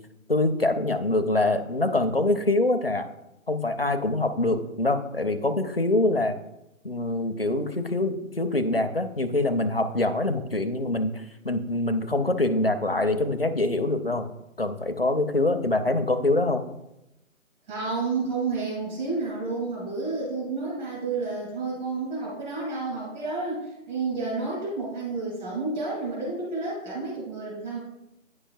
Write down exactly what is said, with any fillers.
Tôi cảm nhận được là nó còn có cái khiếu á Trà, không phải ai cũng học được đâu, tại vì có cái khiếu là ừm, kiểu khiếu khiếu khiếu truyền đạt á, nhiều khi là mình học giỏi là một chuyện nhưng mà mình mình mình không có truyền đạt lại để cho người khác dễ hiểu được đâu, cần phải có cái khiếu á. Thì bà thấy mình có khiếu đó không? Không, không hề một xíu nào luôn. Mà bữa tôi cũng nói ba tôi là thôi con không có học cái đó đâu, học cái đó giờ nói trước một hai người sợ muốn chết rồi mà đứng trước cái lớp cả mấy chục người làm sao.